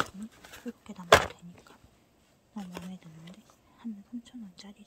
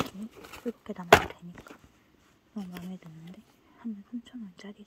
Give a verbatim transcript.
이렇게 담아도 되니까 너무 마음에 드는데 한 삼천 원짜리래.